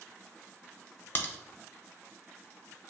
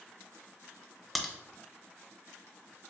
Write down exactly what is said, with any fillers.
(no speech)